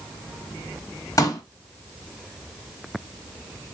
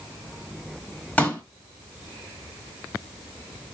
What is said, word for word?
(no speech)